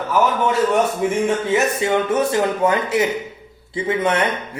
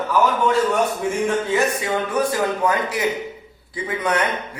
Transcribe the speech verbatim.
Our body works within the pH seven to seven point eight. Keep in mind.